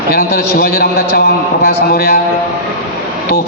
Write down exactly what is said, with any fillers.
यानंतर शिवाजी रामदास चव्हाण, कृपया समोर या. तो